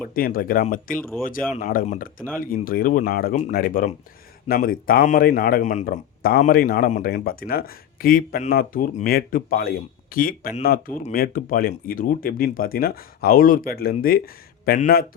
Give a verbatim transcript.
பட்டு என்ற கிராமத்தில் ரோஜா நாடகமன்றத்தினால் இன்று இரவு நாடகம் நடைபெறும். நமது தாமரை நாடகமன்றம் தாமரை நாடகமன்றம் பார்த்தீங்கன்னா கி பெண்ணாத்தூர் மேட்டுப்பாளையம் கி பெண்ணாத்தூர் மேட்டுப்பாளையம் இது ரூட் எப்படின்னு பார்த்தீங்கன்னா அவலூர்பேட்டிலேருந்து பெண்ணாத்தூர்